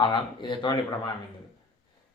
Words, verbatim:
Alam, itu tuh di permainan.